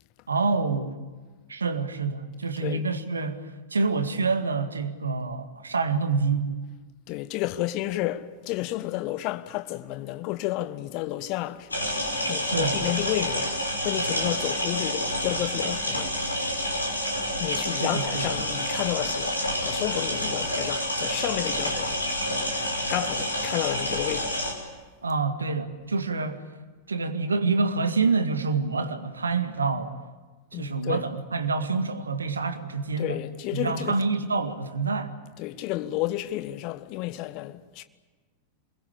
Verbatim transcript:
哦，是的，是的，就是一对个是，其实我缺了这个杀人动机。对，这个核心是这个凶手在楼上，他怎么能够知道你在楼下，嗯，他的地面定位呢？那你肯定要走出去，对吧？要不要去阳台上？你去阳台上，你看到了谁？凶手也在阳台上，在上面的阳台上，刚好就看到了你这个位置。啊，对的，就是这个一个一个核心的，就是我怎么参与到了，就是我对怎么参与到凶手和被杀者之间，对，其实这个这个让他们意识到我的存在。对这个逻辑是可以连上的，因为你想想看，